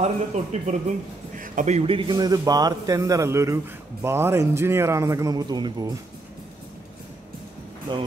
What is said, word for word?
ബാറിൻ്റെ തൊട്ടിപ്പുറത്തും. അപ്പോൾ ഇവിടെ ഇരിക്കുന്നത് ബാർ ടെൻഡർ അല്ല, ഒരു ബാർ എഞ്ചിനീയർ ആണെന്നൊക്കെ നമുക്ക് തോന്നിപ്പോകും.